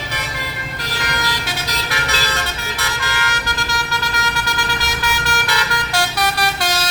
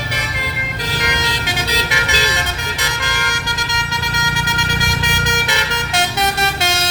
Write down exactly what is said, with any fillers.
(no speech)